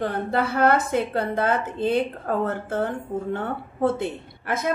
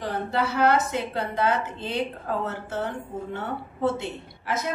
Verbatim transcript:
दहा सेकंदात एक आवर्तन पूर्ण होते. अशा